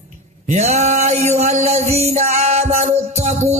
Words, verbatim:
Ya ayyuhalladzina amanu taqu